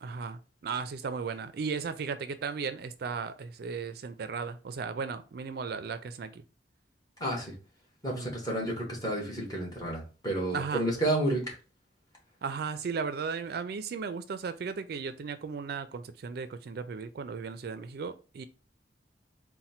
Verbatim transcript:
Ajá. No, sí está muy buena. Y esa, fíjate que también está es, es enterrada. O sea, bueno, mínimo la, la que hacen aquí. Ah, sí. No, pues el Ujú. restaurante yo creo que estaba difícil que la enterraran, pero, pero Ajá. les quedaba muy rica. Ajá, sí, la verdad, a mí a mí sí me gusta. O sea, fíjate que yo tenía como una concepción de cochinita pibil cuando vivía en la Ciudad de México. Y